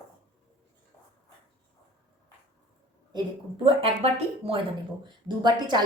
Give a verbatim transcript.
এই দেখুন পুরো এক বাটি ময়দা নেব, দু বাটি চাল